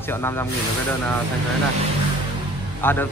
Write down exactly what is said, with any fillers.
triệu năm trăm nghìn cái đơn xanh giấy này. À, đơn